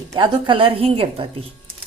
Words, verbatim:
ಅದು ಕಲರ್ ಹಿಂಗಿರ್ತೈತಿ.